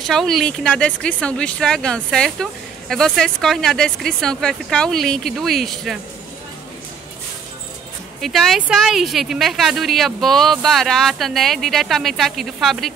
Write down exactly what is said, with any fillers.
deixar o link na descrição do Instagram, certo? Aí você escolhe na descrição que vai ficar o link do Extra. Então é isso aí, gente. Mercadoria boa, barata, né? Diretamente aqui do fabricante.